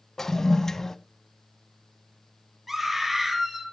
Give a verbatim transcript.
(no speech)